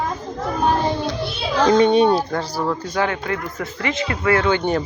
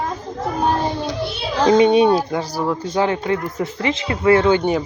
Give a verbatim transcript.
Іменинник наш золотий. Зараз прийдуть сестрички двоєродні.